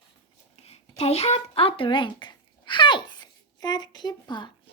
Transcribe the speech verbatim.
They had a drink. "Hey," said Kipper.